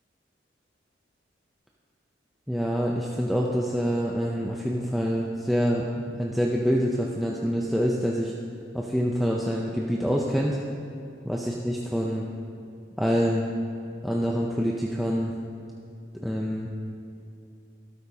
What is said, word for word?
Ja, ich finde auch, dass er ähm, auf jeden Fall sehr, ein sehr gebildeter Finanzminister ist, der sich auf jeden Fall auf seinem Gebiet auskennt, was ich nicht von allen anderen Politikern ähm,